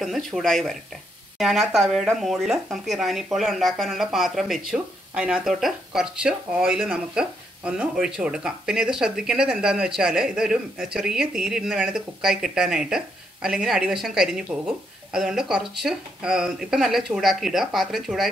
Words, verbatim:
ഇട്ടൊന്ന് ചൂടായി വരട്ടെ. ഞാൻ ആ തവയുടെ മുകളിൽ നമുക്ക് ഇറാനി പോള ഉണ്ടാക്കാനുള്ള പാത്രം വെച്ചു. അതിനകത്തോട്ട് കുറച്ച് ഓയിൽ നമുക്ക് ഒന്ന് ഒഴിച്ചു കൊടുക്കാം. പിന്നെ ഇത് ശ്രദ്ധിക്കേണ്ടത് എന്താണെന്ന് വെച്ചാൽ ഇതൊരു ചെറിയ തീരിരുന്ന് വേണം ഇത് കുക്കായി കിട്ടാനായിട്ട്, അല്ലെങ്കിൽ അടിവശം കരിഞ്ഞു പോകും. അതുകൊണ്ട് കുറച്ച് ഇപ്പം നല്ല ചൂടാക്കി ഇടുക. പാത്രം ചൂടായി